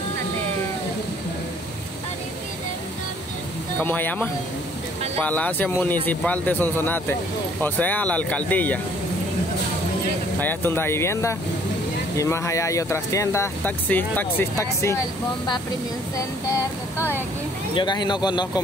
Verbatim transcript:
¿Cómo se llama? Palacio Municipal de Sonsonate, o sea, la alcaldía. Allá está una vivienda y más allá hay otras tiendas, taxis, taxis, taxis. El Bomba Premium Center, todo de aquí. Yo casi no conozco